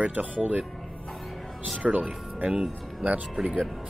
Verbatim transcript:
to hold it sturdily, and that's pretty good.